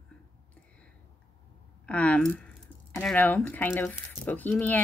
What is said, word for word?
um, I don't know, kind of bohemian.